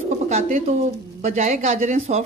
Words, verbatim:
इसको पकाते तो बजाय गाजरें सॉफ्ट